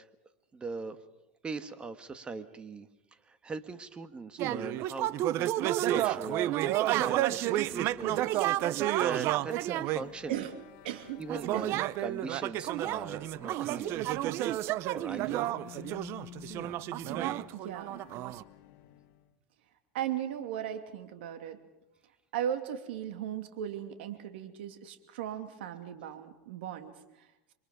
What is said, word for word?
the pace of society, helping students Regarde, learn moi je prends how Il tout, faudrait se tout, tout, presser. tout, tout, Oui, tout, oui. tout, Ah, il faudrait regarde. se Oui, presser. maintenant. D'accord, C'est assez d'accord, urgent. très bien. Oui. function, even Bon, mais je in m'appelle le- Il n'est pas conditions. question Combien d'attendre, j'ai dit maintenant. Ah, il a dit, Je te- je te allons-y, dis. C'est sûr qu'il a dit oui. D'accord, c'est urgent, je Et t'assure. sur le marché du Ah, c'est travail. beaucoup trop, non, non, d'après moi, c'est... And you know what I think about it? I also feel homeschooling encourages strong family bound bonds.